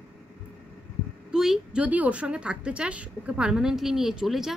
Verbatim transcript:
তুই যদি ওর সঙ্গে থাকতে চাস ওকে পার্মানেন্টলি নিয়ে চলে যা,